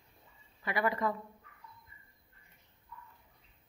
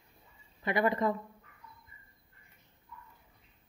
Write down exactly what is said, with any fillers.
फटाफट खाओ।